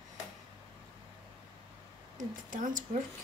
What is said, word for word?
Did the dance work?